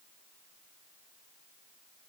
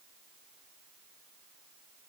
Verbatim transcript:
(no speech)